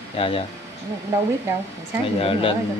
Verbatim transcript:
Dạ dạ. Đâu biết đâu. Sáng bây giờ lên